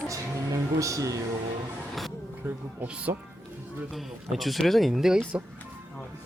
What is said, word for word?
재밌는 곳이에요. 결국 없어? 아니 주술회전 있는 데가 있어?